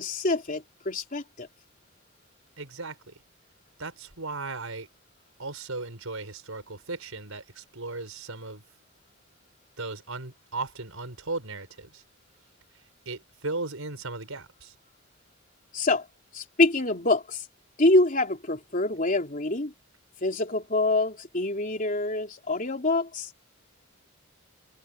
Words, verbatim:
specific perspective. Exactly. That's why I also enjoy historical fiction that explores some of those un- often untold narratives. It fills in some of the gaps. So, speaking of books, do you have a preferred way of reading? Physical books, e-readers, audiobooks?